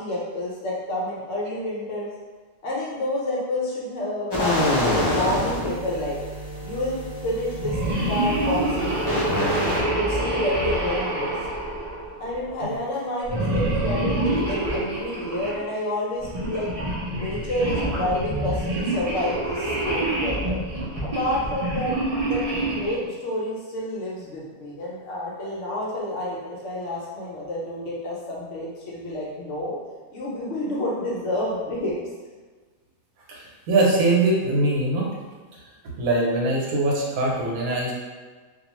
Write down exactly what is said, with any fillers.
the apples that come in early winters. I think those apples should have warming paper like. You will finish this entire box to see at your own pace. I mean, banana market is getting like every year, and I always feel like nature is guiding us to survive this cold weather. Apart from that, the grape story still lives with me, and uh, till now, till I, if I ask my mother to get us some grapes, she'll be like, "No, you people don't deserve grapes." Yeah, same with me, you know. Like when I used to watch cartoon and I